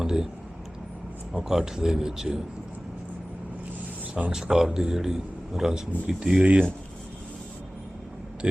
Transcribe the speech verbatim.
ਦੇ ਇਕੱਠ ਦੇ ਵਿੱਚ ਸੰਸਕਾਰ ਦੀ ਜਿਹੜੀ ਰਸਮ ਕੀਤੀ ਗਈ ਹੈ।